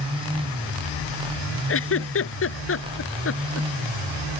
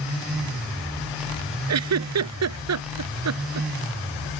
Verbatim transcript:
(no speech)